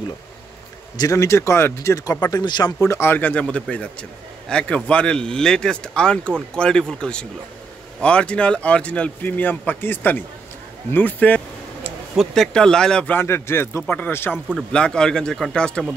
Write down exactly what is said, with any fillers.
গুলো, যেটা নিচের নিচের কপারটা কিন্তু সম্পূর্ণ অর্গানজার মধ্যে পেয়ে যাচ্ছেন। একেবারে লেটেস্ট আনকমন কোয়ালিটিফুল কালেকশনগুলো, অরিজিনাল অরিজিনাল প্রিমিয়াম পাকিস্তানি নুরসের প্রত্যেকটা লাইলা ব্র্যান্ডের ড্রেস। দোপাট্টাটা সম্পূর্ণ ব্ল্যাক অর্গানজার কন্ট্রাস্টের মধ্যে